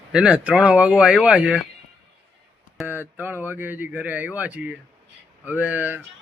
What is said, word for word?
એને ત્રણ વાગવા આવ્યા છે, ત્રણ વાગે હજી ઘરે આવ્યા છીએ. હવે